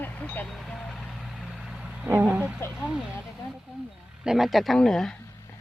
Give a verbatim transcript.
คือกันเจ้าได้มาจากทางเหนือได้มาจากทางเหนือ